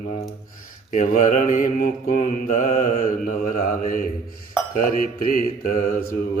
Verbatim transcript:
એ વરણી મુકુંદ નવરાવે કરી પ્રીત સુવ